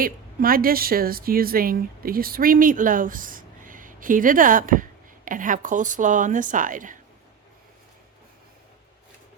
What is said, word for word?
my dishes using these three meatloaves, heat it up, and have coleslaw on the side.